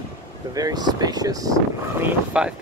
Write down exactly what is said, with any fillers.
The very spacious, clean five